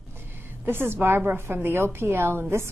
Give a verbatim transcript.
This is Barbara from the O P L, and this